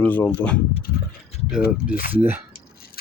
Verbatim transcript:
oldu. Ee, biz size